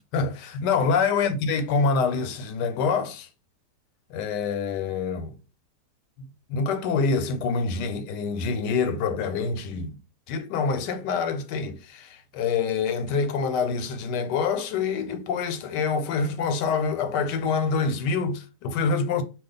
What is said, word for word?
Não, lá eu entrei como analista de negócio. é, Nunca atuei assim como engen- engenheiro propriamente dito, não, mas sempre na área de T I. É, entrei como analista de negócio e depois eu fui responsável, a partir do ano dois mil, eu fui responsável.